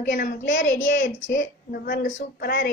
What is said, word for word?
Okay நமக்குலயே ready ஆயிருச்சு. இங்க பாருங்க சூப்பரா